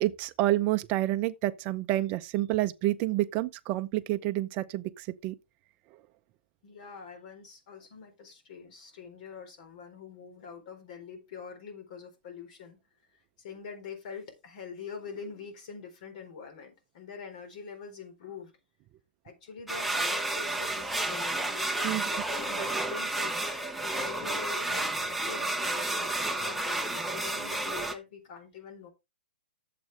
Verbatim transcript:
It's almost ironic that sometimes as simple as breathing becomes complicated in such a big city. Yeah, I once also met a stra- stranger or someone who moved out of Delhi purely because of pollution, saying that they felt healthier within weeks in different environment and their energy levels improved. Actually, that highlights the difference between cities and villages. Living in a city can make us feel so connected to nature in ways that we can't even know.